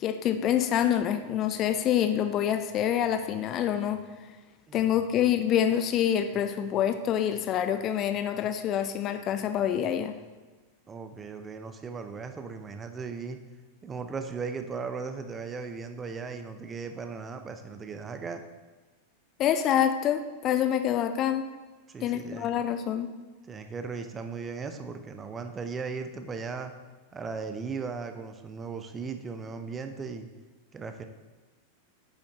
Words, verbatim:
que estoy pensando, no, no sé si lo voy a hacer a la final o no. Tengo que ir viendo si el presupuesto y el salario que me den en otra ciudad si me alcanza para vivir allá. Ok, ok, no sé, evalúa eso, porque imagínate vivir en otra ciudad y que toda la plata se te vaya viviendo allá y no te quede para nada, para si no te quedas acá. Exacto, para eso me quedo acá. Sí, sí, Tienes toda tienes, la razón. tienes que revisar muy bien eso, porque no aguantaría irte para allá a la deriva, a conocer un nuevo sitio, un nuevo ambiente y que al final